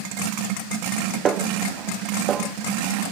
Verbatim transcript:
(no speech)